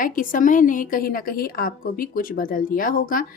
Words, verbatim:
कि समय ने कहीं ना कहीं आपको भी कुछ बदल दिया होगा।